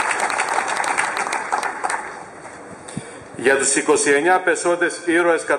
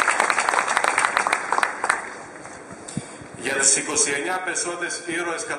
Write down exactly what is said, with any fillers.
Για τις είκοσι εννέα πεσόντες ήρωες